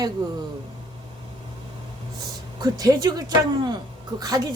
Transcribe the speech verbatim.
그, 그 대주극장 그 가기